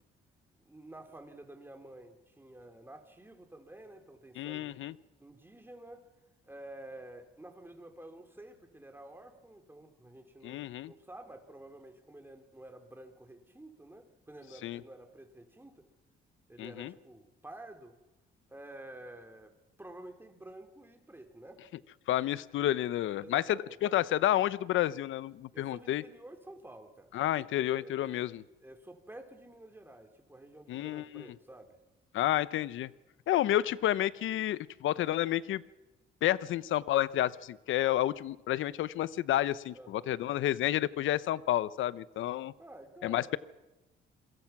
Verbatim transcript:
Na família da minha mãe tinha nativo também, né? Então tem sangue uhum. indígena. É, na família do meu pai eu não sei, porque ele era órfão, então a gente não, uhum. não sabe, mas provavelmente como ele não era branco retinto, né? Quando ele não era, ele não era preto retinto, ele uhum. era tipo pardo, é, provavelmente tem branco e preto, né? Foi uma mistura ali. No... Mas você, te perguntar, você é da onde do Brasil, né? Não, não perguntei. Eu sou do interior de São Paulo, cara. Ah, interior, interior mesmo. Eu sou perto de Minas Gerais, tipo a região do hum. Preto, sabe? Ah, entendi. É, o meu tipo é meio que, tipo, Volta Redonda é meio que perto, assim, de São Paulo, entre aspas, assim, que é a última, praticamente a última cidade, assim, tipo, Volta Redonda, Resende, e depois já é São Paulo, sabe? Então, ah, então é mais perto.